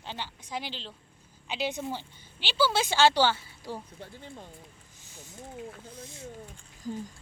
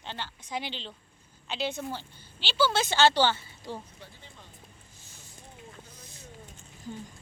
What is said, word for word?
Anak, sana dulu. Ada semut. Ni pun besar tu ah. Tu. Sebab dia memang semut masalahnya. Hmm.